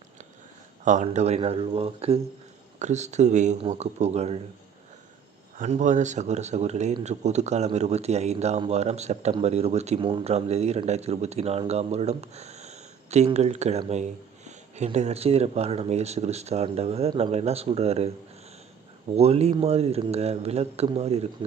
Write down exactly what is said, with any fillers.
ஆண்டவரின் அருள்வாக்கு. கிறிஸ்துவே உமக்கு புகழ். அன்பான சகோதர சகோதரிகளே, இன்று பொதுக்காலம் இருபத்தி ஐந்தாம் வாரம் செப்டம்பர் இருபத்தி மூன்றாம் தேதி இரண்டாயிரத்தி இருபத்தி நான்காம் வருடம் திங்கள் கிழமை. இன்றைய நற்செய்தியில பாரு, நம்ம இயேசு கிறிஸ்து ஆண்டவர் நம்ம என்ன சொல்றாரு? ஒளி மாதிரி இருங்க, விளக்கு மாதிரி இருக்குங்க,